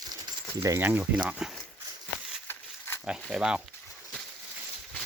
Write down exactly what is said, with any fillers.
ที่ได้ยังอยู่พี่น้องไปไปเบ้า